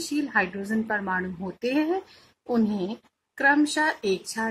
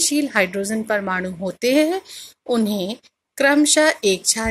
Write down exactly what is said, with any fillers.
शील हाइड्रोजन परमाणु होते हैं उन्हें क्रमशः एक